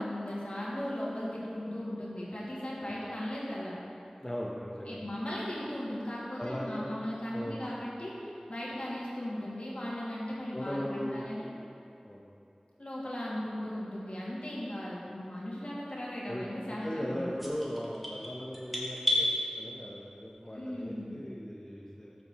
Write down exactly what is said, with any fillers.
వంద సార్లు లోపల తిట్టుకుంటూ ఉంటుంది. ప్రతిసారి బయటకి అనలేదు కదా! అవును. ఎ నిజంగా. మమ్మల్ని తిడుతూ ఉంటుంది. కాకపోతే ఆ! అలాగే. మమ్మల్ని కనింది అవును. కాబట్టి బయటకి అనేస్తూ ఉంటుంది. వాళ్ళనంటే మళ్ళీ లోపల వాళ్ళు అనుకుంటుంది. వినాలని అవును. లోపల అనుకుంటూ ఉంటుంది. అంతే ఇంకా మనుషులన్న తర్వాత ఇక అది అవన్నీ అంతే సహజం. గదా! ఇప్పుడు వాళ్ళ తల్లిదండ్రులని అట్లాగే నిజంగా అదే మాట హ్మ్. అనేసి ఇది చేస్తే